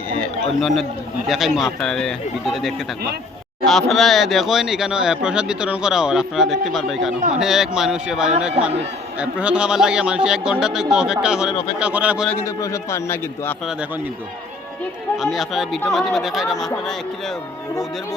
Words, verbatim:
অন্য অন্য দেখাইমো আপনারা ভিডিওতে দেখতে থাকবা। আপনারা দেখেন এখানে প্রসাদ বিতরণ করা হয়, আপনারা দেখতে পারবেন এখানে অনেক মানুষ বা অনেক মানুষ প্রসাদ খাবার লাগে, মানুষ এক ঘন্টা থেকে অপেক্ষা করেন, অপেক্ষা করার পরে কিন্তু প্রসাদ পান না। কিন্তু আপনারা দেখেন, কিন্তু আমি আপনারা ভিডিওর মাধ্যমে দেখাইলাম, আপনারা একটি রোদের